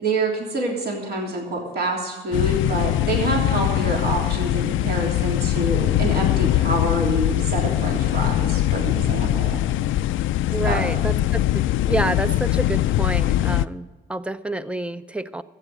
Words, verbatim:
They are considered sometimes unquote "fast food," but they have healthier options in comparison to an empty calorie set of french fries, for example. So Right, that's such a yeah, that's such a good point, um, I'll definitely take all